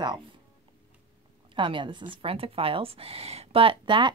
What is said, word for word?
itself. Um, yeah, this is Forensic Files, but that